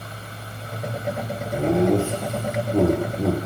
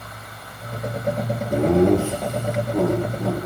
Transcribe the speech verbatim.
(no speech)